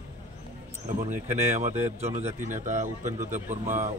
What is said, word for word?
এবং এখানে আমাদের জনজাতি নেতা উপেন্দ্র দেববর্মা